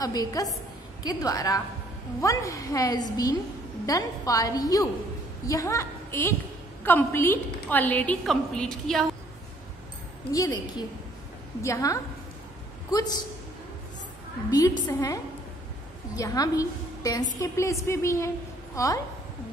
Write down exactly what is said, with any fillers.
Abacus के द्वारा। One has been done for you, यहाँ एक कंप्लीट ऑलरेडी कंप्लीट किया। ये देखिए यहाँ कुछ बीट्स हैं, यहाँ भी टेंस के प्लेस पे भी है और